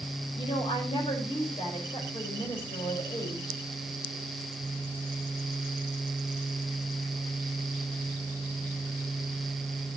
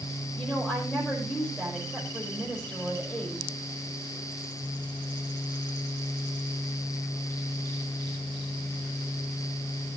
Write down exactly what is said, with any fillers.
You know, I never used that except for the minister or the aide.